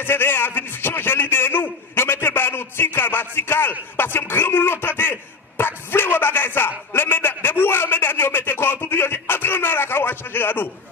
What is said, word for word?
c'est à venir changer l'idée nous, yo mettez le nous tical, batical, parce que grand monde longtemps pas de vrai bagage ça. Les mesdames, des bois mesdames yo mettez corps tout yo dit entrez dans la caille changer à nous.